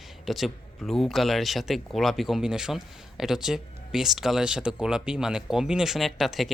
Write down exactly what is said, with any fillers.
এটা হচ্ছে ব্লু কালারের সাথে গোলাপি কম্বিনেশন, এটা হচ্ছে পেস্ট কালারের সাথে গোলাপি, মানে কম্বিনেশন একটা থেকে